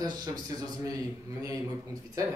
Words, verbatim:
Też, żebyście zrozumieli mnie i mój punkt widzenia,